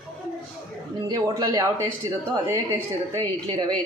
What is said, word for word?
ನಿಮಗೆ ಹೋಟ್ಲಲ್ಲಿ ಯಾವ ಟೇಸ್ಟ್ ಇರುತ್ತೋ ಅದೇ ಟೇಸ್ಟ್ ಇರುತ್ತೆ ಇಡ್ಲಿ ರವೆ